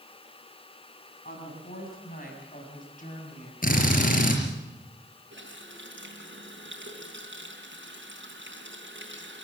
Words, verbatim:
On the fourth night of his journey,